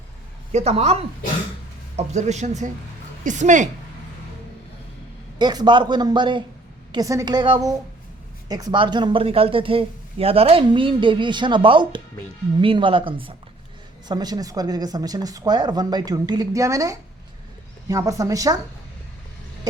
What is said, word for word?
ये तमाम ऑब्जर्वेशंस हैं। इसमें एक्स बार कोई नंबर है, कैसे निकलेगा वो? एक्स बार जो नंबर निकालते थे, याद आ रहा है? मीन डेविएशन अबाउट मीन वाला कंसेप्ट। समेशन स्क्वायर की जगह summation square one by twenty लिख दिया मैंने। यहाँ पर समेशन